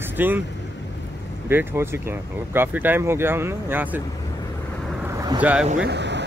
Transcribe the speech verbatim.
Sixteen date हो चुके हैं, काफ़ी टाइम हो गया उन्हें यहाँ से जाए हुए।